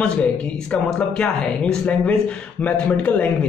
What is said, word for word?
समझ गए कि इसका मतलब क्या है। English language mathematical language